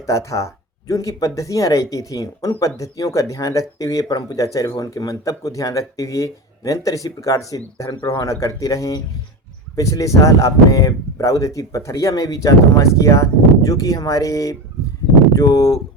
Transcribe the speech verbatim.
था, जो उनकी पद्धतियाँ रहती थीं, उन पद्धतियों का ध्यान रखते हुए, परम पूज्याचार्य भगवान के मंतव्य को ध्यान रखते हुए निरंतर इसी प्रकार से धर्म प्रभावना करती रहें। पिछले साल आपने ब्राउदती पथरिया में भी चातुर्मास किया, जो कि हमारे जो